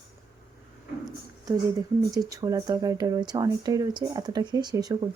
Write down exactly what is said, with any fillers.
তো যে দেখুন নিচে ছোলা তরকারিটা রয়েছে, অনেকটাই রয়েছে, এতটা খেয়ে শেষও করতে